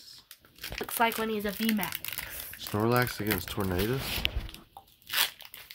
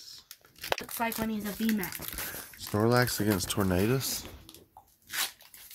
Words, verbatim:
Looks like when he's a female. Snorlax against Tornadus?